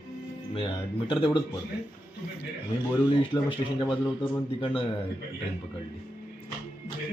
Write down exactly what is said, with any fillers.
Metre तेवढंच पडतं. मी बोरिवली ईस्टला स्टेशनच्या बाजूला उतरलो आणि तिकडनं ट्रेन पकडली.